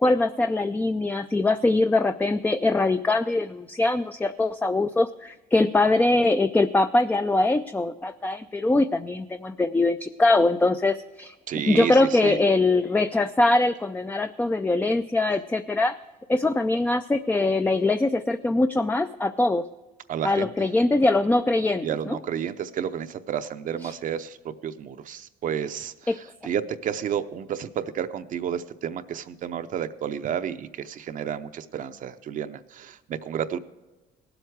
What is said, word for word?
cuál va a ser la línea, si va a seguir de repente erradicando y denunciando ciertos abusos que el padre, eh, que el Papa ya lo ha hecho acá en Perú y también tengo entendido en Chicago. Entonces, sí, yo creo sí, que sí. el rechazar, el condenar actos de violencia, etcétera, eso también hace que la Iglesia se acerque mucho más a todos, a, a los creyentes y a los no creyentes. Y a los no, no creyentes, que es lo que necesita trascender más allá de sus propios muros. Pues, Exacto. fíjate que ha sido un placer platicar contigo de este tema, que es un tema ahorita de actualidad y, y que sí genera mucha esperanza, Juliana. Me congratulo